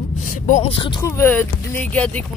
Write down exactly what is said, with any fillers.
Bon, on se retrouve euh, les gars dès qu'on